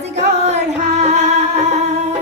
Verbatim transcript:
God.